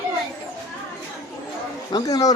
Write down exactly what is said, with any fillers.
നമുക്ക്